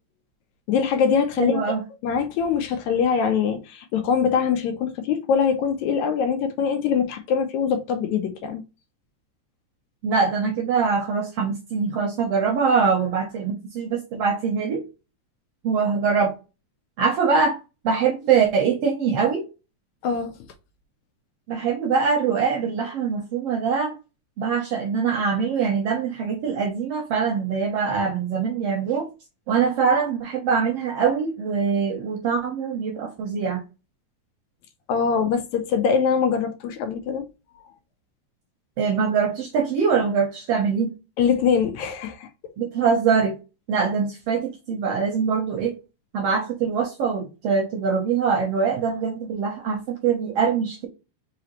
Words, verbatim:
دي الحاجة دي هتخليها حلوة أوي. معاكي، ومش هتخليها يعني القوام بتاعها مش هيكون خفيف ولا هيكون تقيل قوي، يعني انت هتكوني انت اللي متحكمة فيه وظابطاه بايدك يعني. لا ده انا كده خلاص حمستيني، خلاص هجربها وابعتيها، ما تنسيش بس تبعتيها لي وهجربها. عارفة بقى بحب ايه تاني قوي؟ اه. بحب بقى الرقاق باللحمة المفرومة ده، بعشق ان انا اعمله، يعني ده من الحاجات القديمة فعلا اللي هي بقى من زمان بيعملوها، وانا فعلا بحب اعملها قوي و... وطعمه بيبقى فظيع. اه بس تصدقي ان انا ما جربتوش قبل كده. إيه، ما جربتيش تاكليه ولا ما جربتيش تعمليه؟ الاتنين. بتهزري؟ لا ده انت فايتك كتير بقى، لازم برضو ايه، هبعتلك الوصفة وتجربيها. الرقاق ده بجد بالله عارفة كده بيقرمش كده.